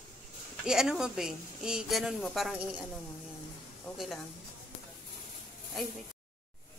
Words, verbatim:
I-ano mo, be? I-ganon mo. Parang i-ano mo. Yan. Okay lang. Ay, wait.